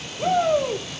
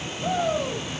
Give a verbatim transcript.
Woo!